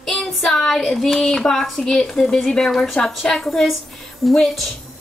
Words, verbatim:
inside the box you get the Busy Bear Workshop checklist, which